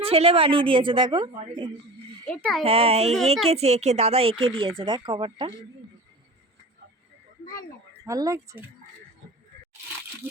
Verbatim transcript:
ছেলে বানিয়ে দিয়েছে দেখো। হ্যাঁ এঁকেছে, এঁকে দাদা এঁকে দিয়েছে, দেখ কভারটা ভালো লাগছে।